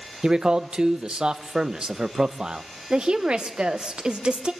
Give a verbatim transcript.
He recalled, too, the soft firmness of her profile. The humorous ghost is distinct.